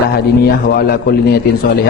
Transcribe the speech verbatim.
diniyah wa ala kulli niyatin sholihah.